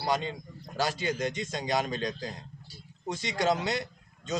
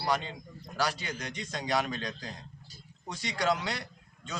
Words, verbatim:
माननीय राष्ट्रीय ध्वज संज्ञान में लेते हैं। उसी क्रम में जो